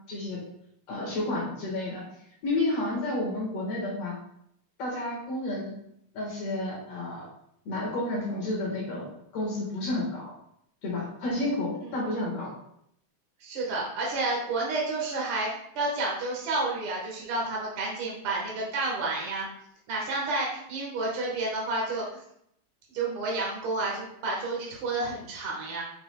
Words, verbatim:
这些呃血管之类的。明明好像在我们国内的话，大家工人那些呃男工人同志的那个工资不是很高，对吧？很辛苦，但不是很高。是的，而且国内就是还要讲究效率啊，就是让他们赶紧把那个干完呀。哪像在英国这边的话就，就磨洋工啊，就把周期拖得很长呀。